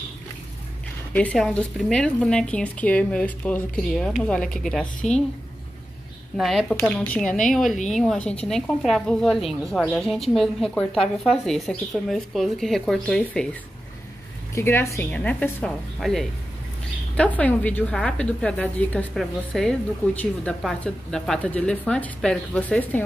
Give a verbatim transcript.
Esse é um dos primeiros bonequinhos que eu e meu esposo criamos. Olha que gracinha. Na época não tinha nem olhinho, a gente nem comprava os olhinhos. Olha, a gente mesmo recortava e fazia. Esse aqui foi meu esposo que recortou e fez. Que gracinha, né, pessoal? Olha aí. Então foi um vídeo rápido para dar dicas para vocês do cultivo da pata, da pata de elefante. Espero que vocês tenham